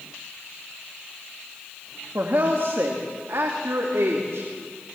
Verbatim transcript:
For hell's sake, act your age.